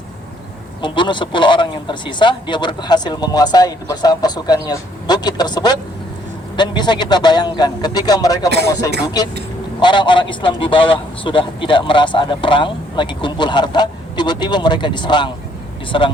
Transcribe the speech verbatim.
Membunuh sepuluh orang yang tersisa, dia berhasil menguasai bersama pasukannya bukit tersebut. Dan bisa kita bayangkan ketika mereka menguasai bukit, orang-orang Islam di bawah sudah tidak merasa ada perang, lagi kumpul harta, tiba-tiba mereka diserang, diserang